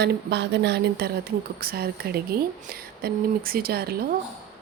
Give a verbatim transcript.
నాని బాగా నానిన తర్వాత ఇంకొకసారి కడిగి దాన్ని మిక్సీ జార్లో